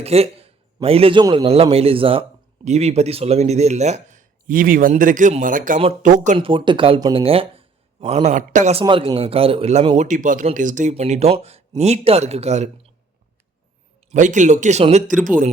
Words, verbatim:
இருக்குது. மைலேஜும் உங்களுக்கு நல்ல மைலேஜ் தான். ஈவி பற்றி சொல்ல வேண்டியதே இல்லை. ஈவி வந்திருக்கு, மறக்காமல் டோக்கன் போட்டு கால் பண்ணுங்கள். ஆனால் அட்டகாசமாக இருக்குங்க காரு. எல்லாமே ஓட்டி பார்த்துட்டோம், டெஸ்ட் ட்ரைவ் பண்ணிட்டோம். நீட்டாக இருக்குது காரு. வெஹிக்கிள் லொக்கேஷன் வந்து திருப்பூருங்க.